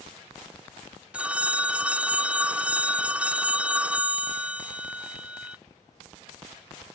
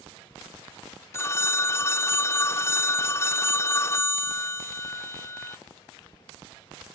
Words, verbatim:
(no speech)